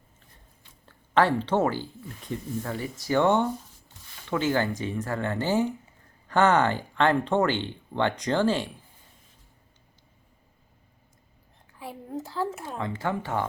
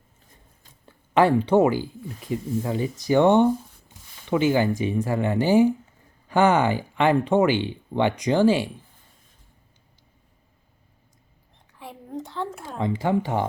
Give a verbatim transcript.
I'm 토리 이렇게 인사를 했죠. 토리가 이제 인사를 하네. Hi, I'm 토리. What's your name? I'm 탐탐. I'm 탐탐.